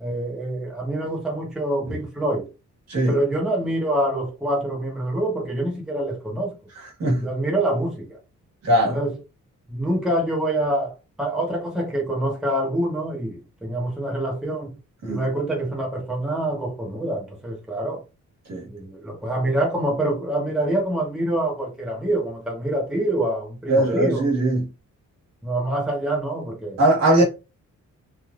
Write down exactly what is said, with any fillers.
Eh, eh, a mí me gusta mucho Pink Floyd, sí. Pero yo no admiro a los cuatro miembros del grupo porque yo ni siquiera les conozco. Yo admiro la música. Claro. Entonces, nunca yo voy a... a... Otra cosa es que conozca a alguno y tengamos una relación y me doy cuenta que es una persona cojonuda. Entonces, claro, sí. Lo puedo admirar como... Pero admiraría como admiro a cualquier amigo, como te admiro a ti o a un primo mío. Sí, sí. No, más allá no, porque... ¿Alguien?